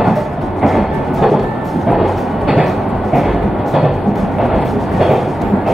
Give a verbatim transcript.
(no speech)